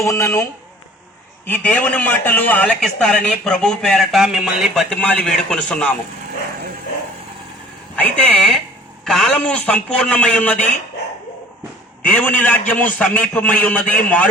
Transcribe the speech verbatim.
ఉన్నను ఈ దేవుని మాటలు ఆలకిస్తారని ప్రభువు పేరట మిమ్మల్ని బతిమాలి వేడుకొనుచున్నాము. అయితే కాలము సంపూర్ణమై ఉన్నది, దేవుని రాజ్యము సమీపమై ఉన్నది.